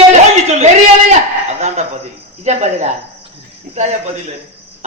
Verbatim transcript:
பெரிய அதான்டா பதில். இதான் பதிலா? இதாயா பதில்?